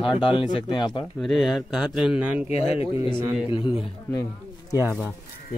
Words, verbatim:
हाथ डाल नहीं सकते यहाँ पर। अरे यार कहा तो नान के है लेकिन नान के नहीं है। नहीं क्या बा